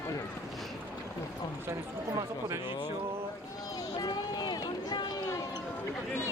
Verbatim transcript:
빨리 어, 사장님 조금만 섞어 내주십시오.